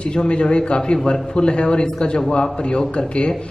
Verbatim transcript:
चीज़ों में जो है काफ़ी वर्कफुल है और इसका जब वो आप प्रयोग करके